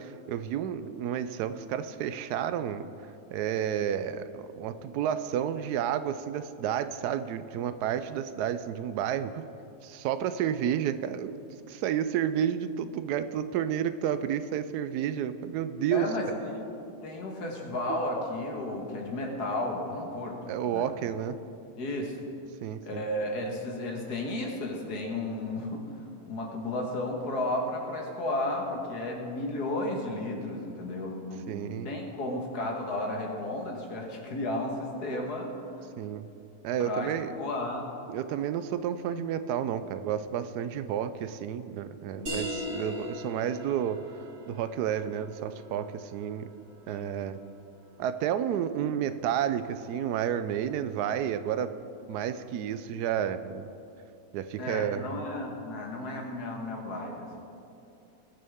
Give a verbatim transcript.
Eu vi um, uma edição que os caras fecharam é, uma tubulação de água assim da cidade, sabe? De, de uma parte da cidade, assim, de um bairro, só pra cerveja, cara. Saía cerveja de todo lugar, toda torneira que tu abria, saía cerveja. Meu Deus, é, mas cara. Tem um festival aqui, o, que é de metal, no Porto. É o né? Wacken, né? Isso. Sim, sim. É, eles, eles têm isso, eles têm um, uma tubulação própria para escoar, porque é milhões de litros, entendeu? Sim. Não tem como ficar toda hora redonda, eles tiveram que criar um sistema. Sim. É, eu também, escoar. eu também não sou tão fã de metal, não, cara. Gosto bastante de rock, assim, é, mas eu, eu sou mais do, do rock leve, né? Do soft rock, assim. É, até um, um Metallica, assim, um Iron Maiden vai, agora mais que isso já, já fica. É, não é, não é a minha, minha vibe, assim.